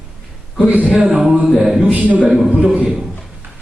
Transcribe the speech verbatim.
거기서 헤어나오는데 육십 년 가지고는 부족해요.